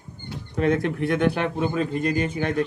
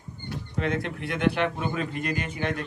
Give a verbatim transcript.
তো দেখছি ভিজে দেশটা পুরোপুরি ভিজে দিয়েছি গাছ।